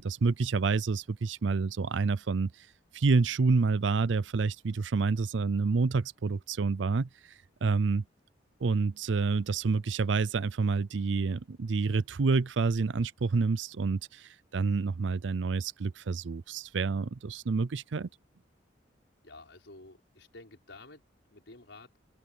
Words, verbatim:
dass möglicherweise es wirklich mal so einer von vielen Schuhen mal war, der vielleicht, wie du schon meintest, eine Montagsproduktion war. Ähm, und, äh, dass du möglicherweise einfach mal die die Retour quasi in Anspruch nimmst und dann noch mal dein neues Glück versuchst. Wäre das eine Möglichkeit? Ja, also ich denke, damit mit dem Rat